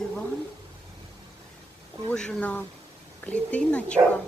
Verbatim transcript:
Диван, кожана клітиночка,